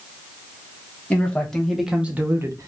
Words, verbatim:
In reflecting, he becomes deluded,